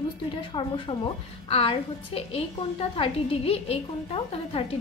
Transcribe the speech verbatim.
দুইটা সর্বসম আর হচ্ছে এই কোণটা থার্টি ডিগ্রি, এই কোণটাও তাহলে থার্টি